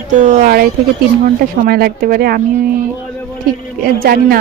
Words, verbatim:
তো আড়াই থেকে তিন ঘন্টা সময় লাগতে পারে, আমি ঠিক জানি না।